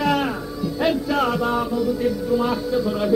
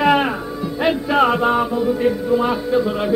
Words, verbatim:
Entrada, modo che tu masca